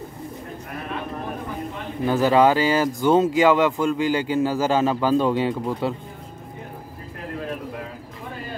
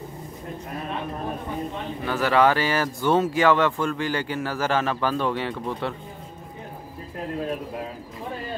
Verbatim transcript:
नज़र आ रहे हैं, जूम किया हुआ है फुल भी, लेकिन नज़र आना बंद हो गए हैं कबूतर।